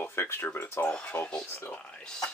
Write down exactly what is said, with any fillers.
fixture, but it's all twelve volts still. Nice.